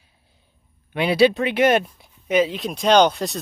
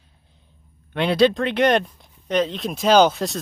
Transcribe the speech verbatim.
I mean, it did pretty good. It, you can tell this is